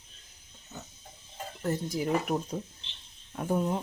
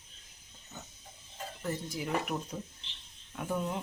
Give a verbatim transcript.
പെരുംജീരകം ഇട്ട് കൊടുത്ത് അതൊന്ന്